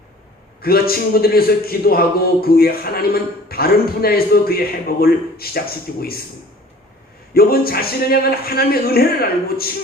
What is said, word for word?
그가 친구들을 위해서 기도하고 그 외에 하나님은 다른 분야에서 그의 회복을 시작시키고 있습니다. 욥은 자신을 향한 하나님의 은혜를 알고